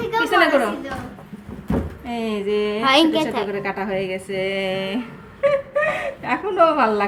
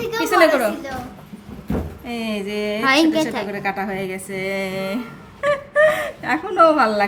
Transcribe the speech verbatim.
পিছনে করো এই যে ছোট ছোট করে কাটা হয়ে গেছে এখনো ভালো